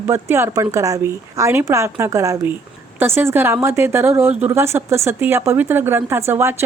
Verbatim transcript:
बत्ती अर्पण करावी आणि प्रार्थना करावी. तसेच घरामध्ये दररोज दुर्गा सप्तशती या पवित्र ग्रंथाचं वाचन